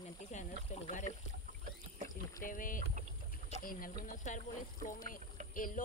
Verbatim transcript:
alimenticia de nuestros lugares. Si usted ve en algunos árboles come el